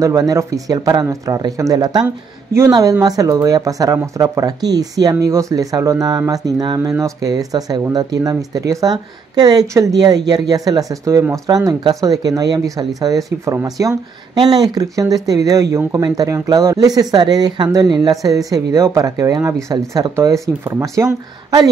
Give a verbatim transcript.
el banner oficial para nuestra región de Latam. Y una vez más se los voy a pasar a mostrar por aquí. Y sí, amigos, les hablo nada más ni nada menos que de esta segunda tienda misteriosa, que de hecho el día de ayer ya se las estuve mostrando. En caso de que no hayan visualizado esa información, en la descripción de este video y un comentario anclado les estaré dejando el enlace de ese video para que vayan a visualizar toda esa información. Al